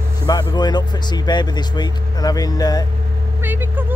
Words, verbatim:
She might be going up for Sea Baby this week and having uh, maybe good